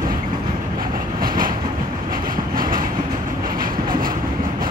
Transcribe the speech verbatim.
(no speech)